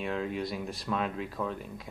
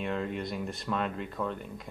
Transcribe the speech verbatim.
You're using the smart recording.